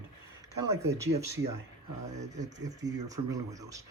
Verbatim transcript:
kind of like the G F C I, uh, if, if you're familiar with those.